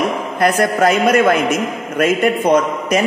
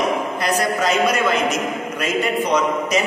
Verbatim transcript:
has a primary winding rated for ten